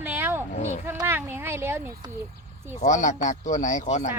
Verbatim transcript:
แล้วนี่ข้างล่างนี่ให้แล้วนี่สี่สี่ขอหนักๆตัวไหนขอหนัก